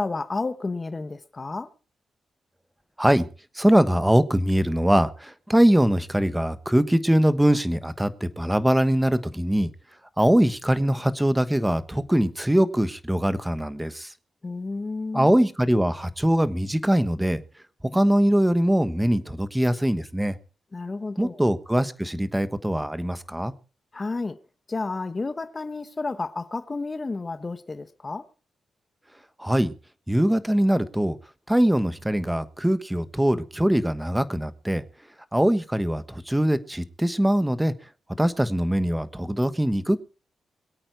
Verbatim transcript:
空は青く見えるんですか？はい。空が青く見えるのは、太陽の光が空気中の分子に当たってバラバラになるときに、青い光の波長だけが特に強く広がるからなんです。うーん。青い光は波長が短いので、他の色よりも目に届きやすいんですね。なるほど。もっと詳しく知りたいことはありますか？はい。じゃあ、夕方に空が赤く見えるのはどうしてですか？はい。夕方になると、太陽の光が空気を通る距離が長くなって、青い光は途中で散ってしまうので、私たちの目には届きにく